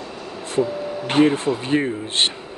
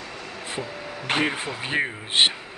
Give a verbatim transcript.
for beautiful views.